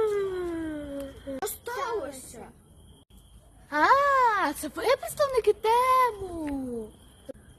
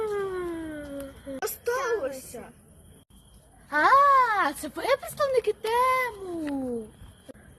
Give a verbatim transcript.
Що сталося? А, це ви представники тему.